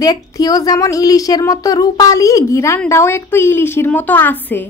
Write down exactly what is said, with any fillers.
দেখতেও যেমন ইলিশের মতো রূপালি, ঘিরানটাও একটু ইলিশের মতো আছে।